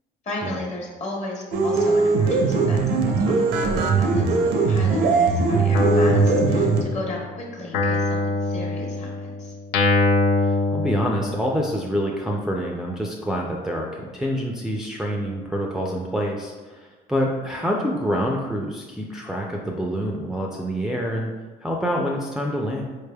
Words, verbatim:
Finally, there's always also an emergency button at the top of the floor that lets the pilot release more air fast to go down quickly in case something serious happens. I'll be honest, all this is really comforting. I'm just glad that there are contingencies, training, protocols in place. But how do ground crews keep track of the balloon while it's in the air and help out when it's time to land?